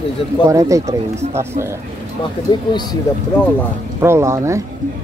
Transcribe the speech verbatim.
quarenta e três, tá certo. Marca bem conhecida, Prolar. Prolar, né?